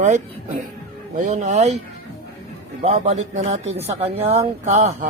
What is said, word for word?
Right? Ngayon ay ibabalik na natin sa kanyang kaha.